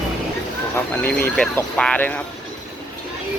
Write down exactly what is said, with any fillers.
ครับอันนี้มีเบ็ดตกปลาด้วยครับ